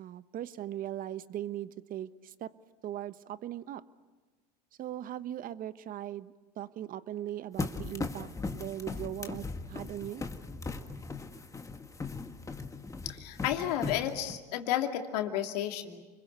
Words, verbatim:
uh, person realize they need to take step towards opening up. So, have you ever tried talking openly about the impact their withdrawal has had on you? I have, and it's a delicate conversation.